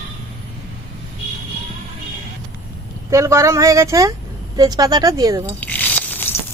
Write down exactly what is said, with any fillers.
তেল গরম হয়ে গেছে, তেজপাতাটা দিয়ে দেবো।